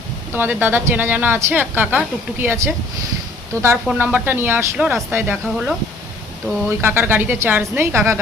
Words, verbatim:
তোমাদের দাদার চেনা জানা আছে, এক কাকা টুকটুকি আছে, তো তার ফোন নাম্বারটা নিয়ে আসলো, রাস্তায় দেখা হলো। তো ওই কাকার গাড়িতে চার্জ নেই, কাকা